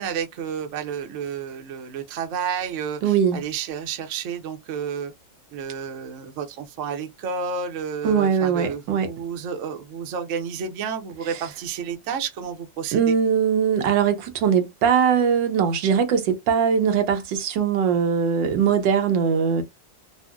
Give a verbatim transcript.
avec, heu, bah, le le le le travail, heu, Oui. aller cher chercher donc heu, le votre enfant à l'école, heu, Ouais, ouais, enfin le ouais, vous ouais. vous o vous organisez bien? Vous vous répartissez les tâches? Comment vous procédez? Mmh, alors écoute, on n'est pas, heu non, je dirais que c'est pas une répartition, heu, moderne, heu